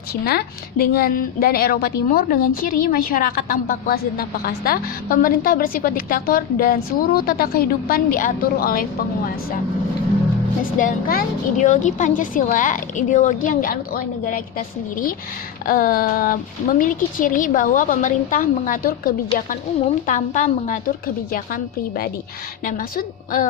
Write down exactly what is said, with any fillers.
Cina dengan dan Eropa Timur dengan ciri masyarakat tanpa kelas dan tanpa kasta, pemerintah bersifat diktator dan seluruh tata kehidupan diatur oleh penguasa. Nah, sedangkan ideologi Pancasila, ideologi yang dianut oleh negara kita sendiri, e, memiliki ciri bahwa pemerintah mengatur kebijakan umum tanpa mengatur kebijakan pribadi. Nah, maksud e,